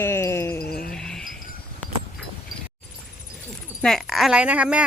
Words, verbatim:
ไหนอะไรนะคะแม่